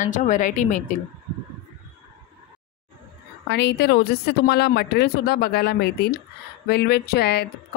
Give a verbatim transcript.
Variety मिळतील। आणि इथे रोजेसचे तुम्हाला मटेरियल सुद्धा बघायला मिळतील, वेल्वेटचे आहेत,